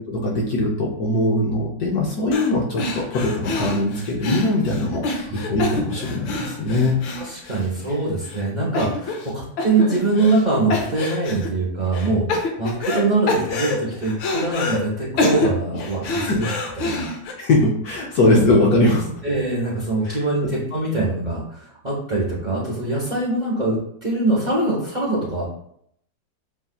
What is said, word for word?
ことができると思うので、まあ、そういうのをちょっとポテトの代わりにつけてみるみたいなのもいいかもしれないですね。確かにそうですね。なんかもう勝手に自分の中のもったいないっていうか、もうマクドナルドで食べるときと言ったら絶対こうだな、まあ、そうですね、わかります。えー、なんかその決まりの鉄板みたいなのがあったりとか、あとその野菜もなんか売ってるのはサラダ、サラダとか